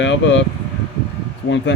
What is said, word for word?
valve up. It's one thing.